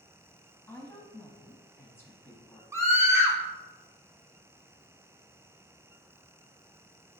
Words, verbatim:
I don't know, answered Big Bird.